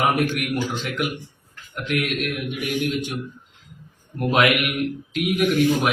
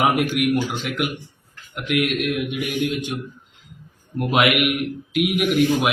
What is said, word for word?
ਦੇ ਕਰੀਬ ਮੋਟਰਸਾਈਕਲ ਅਤੇ ਜਿਹੜੇ ਇਹਦੇ ਵਿੱਚ ਮੋਬਾਈਲ ਤੀਹ ਦੇ ਕਰੀਬ ਮੋਬਾਈਲ